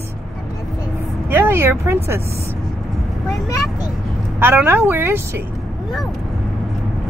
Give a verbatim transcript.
A princess. Yeah, you're a princess. Where's Matty? I don't know. Where is she? No.